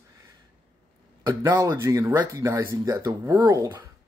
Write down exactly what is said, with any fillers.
acknowledging and recognizing that the world